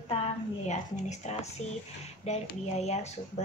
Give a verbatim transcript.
utang, biaya administrasi, dan biaya sumber